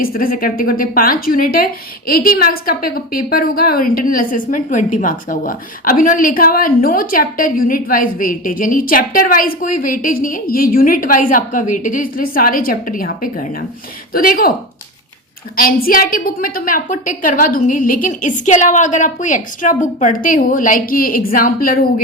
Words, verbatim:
इस तरह से करते करते पांच यूनिट है, अस्सी मार्क्स का पेपर होगा और इंटरनल असेसमेंट बीस मार्क्स का होगा। अब इन्होंने लिखा हुआ no chapter unit wise weightage, यानी चैप्टर वाइज कोई वेटेज नहीं है, ये यूनिट वाइज आपका वेटेज है, इसलिए सारे चैप्टर यहाँ पे करना। तो देखो एनसीईआरटी बुक में तो मैं आपको टिक करवा दूंगी, लेकिन इसके अलावा अगर आप कोई एक्स्ट्रा बुक पढ़ते हो, लाइक ये एग्जाम्पलर हो गया,